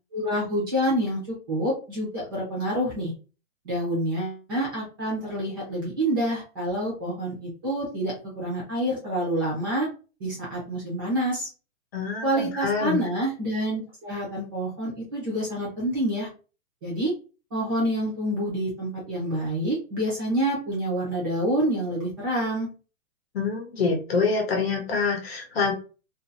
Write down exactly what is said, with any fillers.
Curah hujan yang cukup juga berpengaruh nih. Daunnya akan terlihat lebih indah kalau pohon itu tidak kekurangan air terlalu lama di saat musim panas. Ah, Kualitas paham. tanah dan kesehatan pohon itu juga sangat penting ya. Jadi, pohon yang tumbuh di tempat yang baik biasanya punya warna daun yang lebih terang. Hmm, gitu ya ternyata.